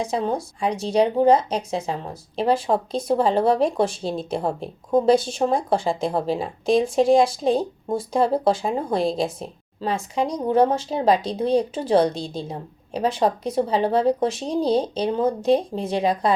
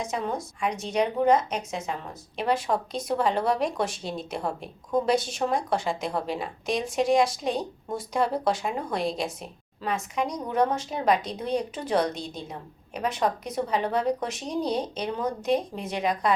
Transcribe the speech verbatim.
চামচ আর জিরার গুঁড়া এক চা চামচ। এবার সবকিছু ভালোভাবে কষিয়ে নিতে হবে, খুব বেশি সময় কষাতে হবে না। তেল ছেড়ে আসলেই বুঝতে হবে কষানো হয়ে গেছে। মাঝখানে গুঁড়া মশলার বাটি ধুয়ে একটু জল দিয়ে দিলাম। এবার সবকিছু ভালোভাবে কষিয়ে নিয়ে এর মধ্যে ভেজে রাখা